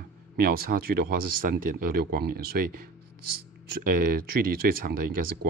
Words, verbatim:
秒差距的话是 三点二六光年，所以呃距离最长的应该是光。